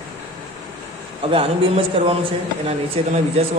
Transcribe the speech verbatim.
હવે આનું બી એમ જ કરવાનું છે. એના નીચે તમે બીજા